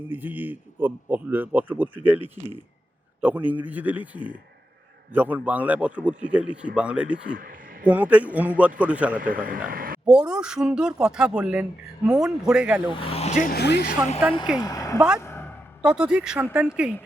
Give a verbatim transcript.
ইংরেজি পত্রপত্রিকায় লিখি তখন ইংরেজিতে লিখি, যখন বাংলায় পত্রপত্রিকায় লিখি বাংলায় লিখি, কোনোটাই অনুবাদ করে চালাতে হয় না। বড় সুন্দর কথা বললেন, মন ভরে গেল যে দুই সন্তানকেই বা ততোধিক সন্তানকেই